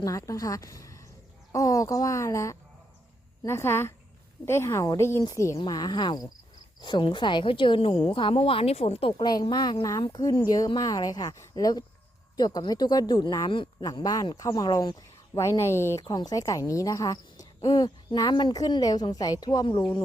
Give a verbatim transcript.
นักนะคะโอ้ก็ว่าแล้วนะคะได้เห่าได้ยินเสียงหมาเห่าสงสัยเขาเจอหนูค่ะเมื่อวานนี้ฝนตกแรงมากน้ำขึ้นเยอะมากเลยค่ะแล้วจบกับแม่ตุ๊กก็ดูดน้ำหลังบ้านเข้ามาลงไว้ในคลองไส้ไก่นี้นะคะเออน้ำมันขึ้นเร็วสงสัยท่วมรู